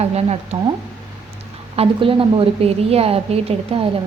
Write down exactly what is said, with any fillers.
ஆகலன்னு அர்த்தம். அதுக்குள்ளே நம்ம ஒரு பெரிய பிளேட் எடுத்து அதில்